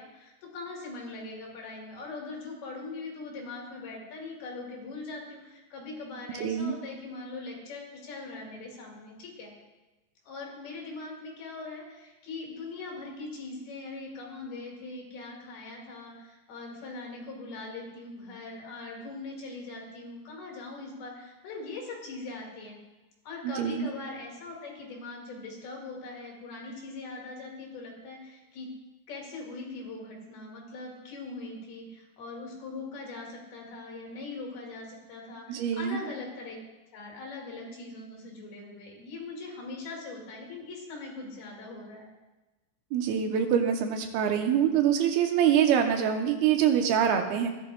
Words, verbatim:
तो कहाँ से मन लगेगा पढ़ाई में और अगर जो पढ़ूँगी भी तो वो दिमाग में बैठता नहीं है, कल होके भूल जाती हूँ। कभी-कभार ऐसा जी। होता है कि मान लो लेक्चर चल रहा है मेरे सामने, ठीक है? और मेरे दिमाग में क्या हो रहा है कि दुनिया भर की चीज़ें, अरे कहाँ गए थे, क्या खाया था और फलाने को बुला लेती हूँ घर और घूमने चली जाती हूँ, कहाँ जाऊँ इस बार? मतलब ये सब चीज़ें आती हैं। और जी। कभी-कभार ऐसा होता है कि दिमाग जब डिस्टर्ब होता है, पुरानी चीज़ें याद आ जाती हैं तो लगता है कि कैसे हुई थी वो घटना? मतलब क्यों हुई थी? और उसको रोका जा सकता था या नहीं रोका जा सकता था? जी। अलग-अलग तरह के विचार, अलग-अलग चीज़ों से जुड़े हुए, ये मुझे हमेशा से होता है, लेकिन इस समय कुछ ज़्यादा हो रहा है। जी, बिल्कुल मैं समझ पा रही हूँ। तो दूसरी चीज़ मैं ये जानना चाहूँगी कि ये जो विचार आते हैं